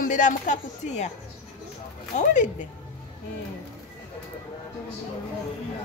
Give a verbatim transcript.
mbira mukakutiya owulidde